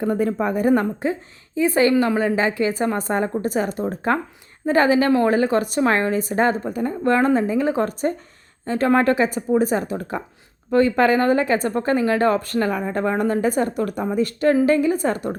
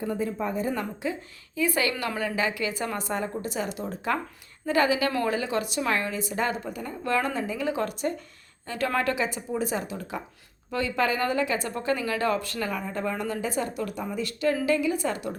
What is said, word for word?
വെക്കുന്നതിന് പകരം നമുക്ക് ഈ സെയിം നമ്മൾ ഉണ്ടാക്കി വെച്ച മസാലക്കൂട്ട് ചേർത്ത് കൊടുക്കാം. എന്നിട്ട് അതിൻ്റെ മുകളിൽ കുറച്ച് മയോണൈസ് ഇടുക. അതുപോലെ തന്നെ വേണമെന്നുണ്ടെങ്കിൽ കുറച്ച് ടൊമാറ്റോ കെച്ചപ്പ് കൂടി ചേർത്ത് കൊടുക്കാം. അപ്പോൾ ഈ പറയുന്ന പോലെ കെച്ചപ്പൊക്കെ നിങ്ങളുടെ ഓപ്ഷണലാണ് കേട്ടോ. വേണമെന്നുണ്ടെങ്കിൽ ചേർത്ത് കൊടുത്താൽ മതി. ഇഷ്ടമുണ്ടെങ്കിൽ ചേർത്ത് കൊടുക്കാം.